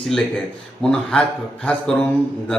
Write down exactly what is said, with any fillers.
शिल्लक आहेत. म्हणून हा खास करून